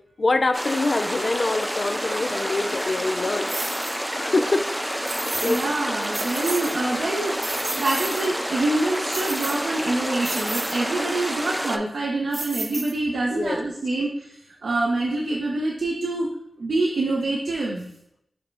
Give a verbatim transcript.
What after you have given all the confidence and made the A I learn? Like, Yeah, then, uh, then that is when humans should work on innovation. But everybody is not qualified enough, and everybody doesn't have the yes. same uh, mental capability to be innovative.